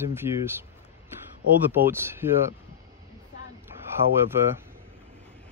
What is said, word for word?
views. All the boats here, however,